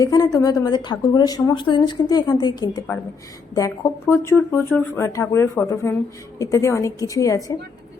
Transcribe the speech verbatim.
এখানে তোমরা তোমাদের ঠাকুরঘরের সমস্ত জিনিস কিন্তু এখান থেকে কিনতে পারবে। দেখো প্রচুর প্রচুর ঠাকুরের ফটো ফ্রেম ইত্যাদি অনেক কিছুই আছে।